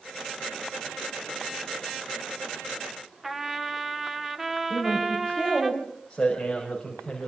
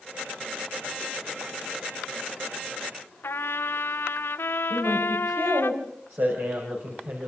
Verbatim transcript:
He might be killed, said Anne, looking tenderly